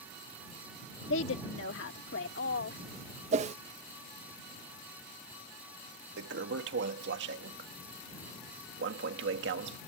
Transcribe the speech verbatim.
They didn't know how to play at all. The Gerber toilet flushing. one point two eight gallons